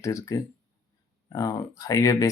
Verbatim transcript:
இருக்கு. Highway base